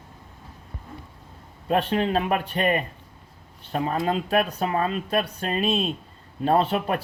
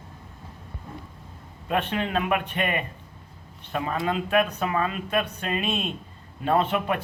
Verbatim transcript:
प्रश्न नंबर छः, समानांतर समांतर श्रेणी नौ सौ पचास